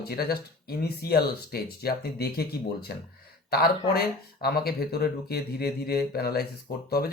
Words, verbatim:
যেটা just initial stage, যে আপনি দেখে কি বলছেন, তারপরে আমাকে ভেতরে ঢুকে ধীরে ধীরে প্যানালাইসিস করতে হবে